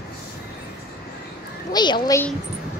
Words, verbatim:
Really?